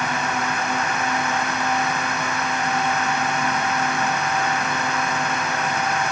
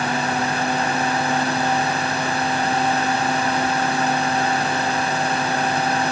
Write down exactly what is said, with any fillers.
(no speech)